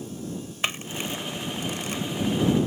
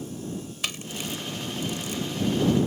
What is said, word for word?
(no speech)